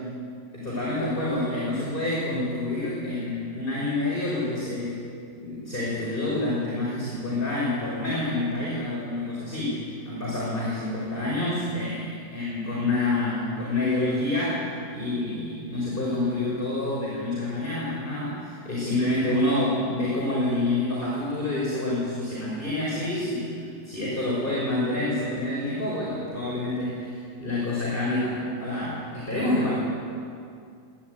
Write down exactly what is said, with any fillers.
Totalmente de acuerdo. Eh, no se puede construir en un año y medio lo que se, se destruyó durante más de cincuenta años, por lo menos en mi país no es una cosa así. Han pasado más de cincuenta años eh, en, con, una, con una ideología y no se puede construir todo de la noche a la mañana. ¿No? Eh, simplemente uno ve como los lineamientos a futuro y dice, bueno, si se mantiene así, si, si esto lo puede mantener, sostener el tiempo, bueno, probablemente la cosa cambie para, esperemos igual.